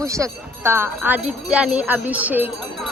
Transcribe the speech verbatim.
शकता आदित्य आणि अभिषेक